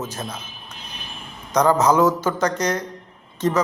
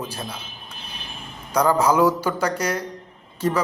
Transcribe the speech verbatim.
বোঝে না। তারা ভালো উত্তরটাকে কীভাবে